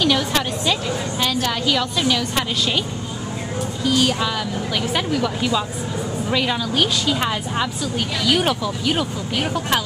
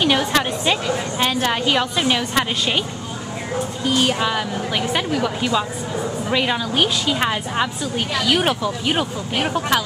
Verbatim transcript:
He knows how to sit, and uh, he also knows how to shake. He, um, like I said, we, he walks great on a leash. He has absolutely beautiful, beautiful, beautiful color.